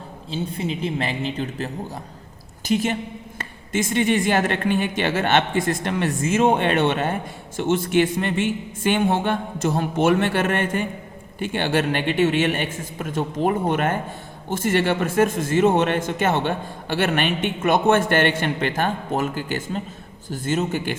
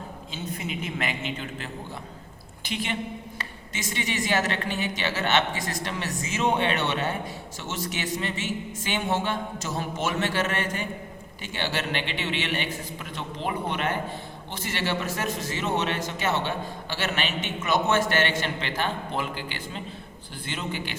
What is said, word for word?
Infinity magnitude पे होगा। ठीक है, तीसरी चीज़ याद रखनी है कि अगर आपके सिस्टम में ज़ीरो ऐड हो रहा है तो उस केस में भी सेम होगा जो हम पोल में कर रहे थे। ठीक है, अगर नेगेटिव रियल एक्सिस पर जो पोल हो रहा है उसी जगह पर सिर्फ ज़ीरो हो रहा है तो क्या होगा, अगर नाइन्टी क्लॉकवाइज डायरेक्शन पे था पोल के केस में तो ज़ीरो के केस